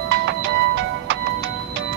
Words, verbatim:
(no speech)